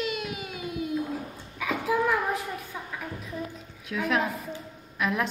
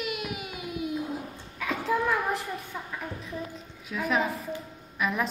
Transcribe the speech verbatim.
Attends, maman, je vais te faire un truc. Tu veux un faire lasso. un, un lasso?